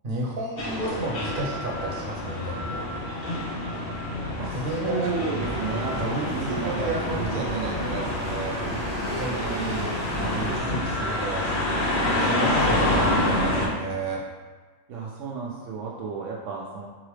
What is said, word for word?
日本語とか難しかったりしますけどね。英語なんか見つけてやらなきゃいけないから本当に力するのは難しいですね。いや、そうなんですよ。あと、やっぱ、その、